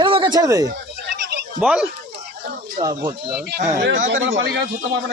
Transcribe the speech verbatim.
তোকে ছেড়ে দে বল।